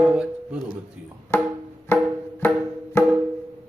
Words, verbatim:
અવાજ બરોબર થયો.